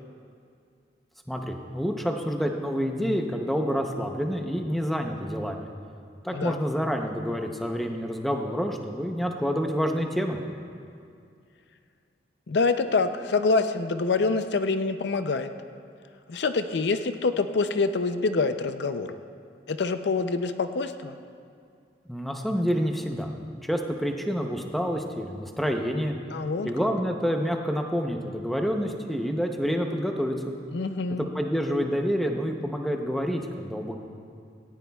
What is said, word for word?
Смотри, лучше обсуждать новые идеи, когда оба расслаблены и не заняты делами. Так Да. можно заранее договориться о времени разговора, чтобы не откладывать важные темы. Да, это так, согласен, договоренность о времени помогает. Все-таки, если кто-то после этого избегает разговора, это же повод для беспокойства? На самом деле не всегда. Часто причина в усталости или настроении. А И вот как. главное это мягко напомнить о договоренности и дать время подготовиться. Это Мгм. поддерживает доверие, ну и помогает говорить, когда оба